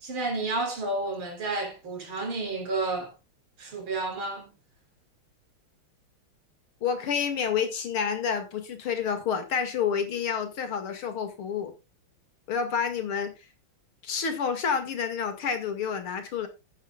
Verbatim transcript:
现在你要求我们再补偿你一个鼠标吗？我可以勉为其难的不去推这个货，但是我一定要有最好的售后服务，我要把你们侍奉上帝的那种态度给我拿出来。